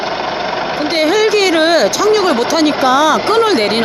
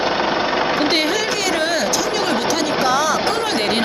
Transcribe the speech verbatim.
근데 헬기를 착륙을 못하니까 끈을 내리는